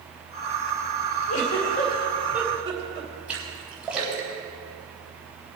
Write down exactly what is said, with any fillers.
(no speech)